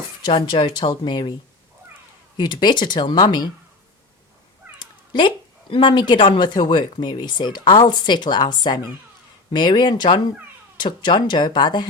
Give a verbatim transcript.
John Joe told Mary. You'd better tell Mummy. Let Mummy get on with her work, Mary said. I'll settle our Sammy. Mary and John took John Joe by the